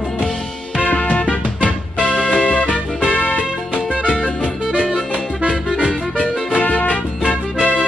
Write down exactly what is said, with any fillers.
(no speech)